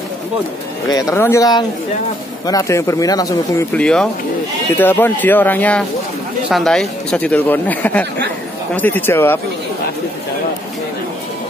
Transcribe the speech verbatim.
Oke, terus ya Kang. Mana ada yang berminat langsung hubungi beliau. Ditelepon, dia orangnya santai, bisa ditelepon. Mesti dijawab. Pasti dijawab.